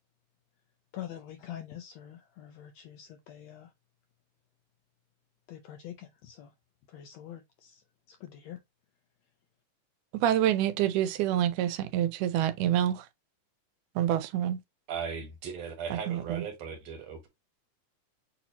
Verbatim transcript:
brotherly kindness are, are virtues that they uh, they partake in. So praise the Lord. It's, it's good to hear. By the way, Nate, did you see the link I sent you to that email from Bosterman? I did. I haven't read it, but I did open.